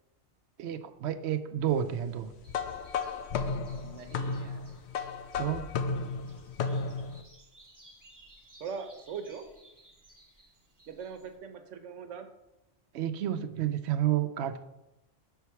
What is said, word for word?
एक भाई, एक दो होते हैं, दो। नहीं है। तो थोड़ा सोचो, कितने हो सकते हैं मच्छर के मुंह दांत? एक ही हो सकते हैं, जिससे हमें वो काट।